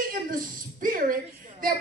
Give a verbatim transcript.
in the spirit that